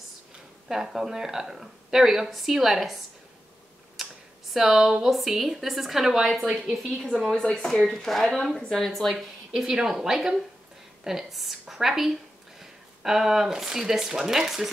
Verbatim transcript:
back on there. I don't know. There we go. Sea lettuce. So we'll see. This is kind of why it's like iffy, because I'm always like scared to try them, because then it's like if you don't like them, then it's crappy. Uh, let's do this one next. This